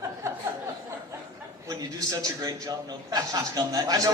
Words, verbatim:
When you do such a great job, no questions come. That just